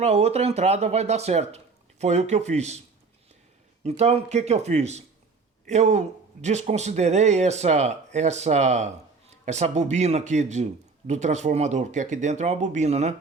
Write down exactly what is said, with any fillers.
para outra entrada vai dar certo. Foi o que eu fiz. Então, o que que eu fiz? Eu desconsiderei essa, essa, essa bobina aqui de, do transformador, porque aqui dentro é uma bobina, né?